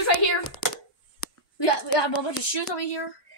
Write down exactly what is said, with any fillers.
Right here. We got we got a bunch of shoes over here.